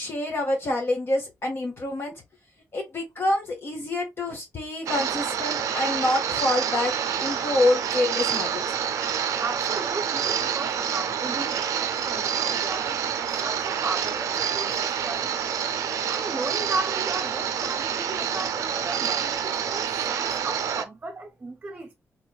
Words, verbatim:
share our challenges and improvements, it becomes easier to stay consistent and not fall back into old careless habits. Absolutely, because accountability extends beyond such a part of experience as well. And knowing that we are both trying to be better than yesterday gives me a sense of comfort and encouragement.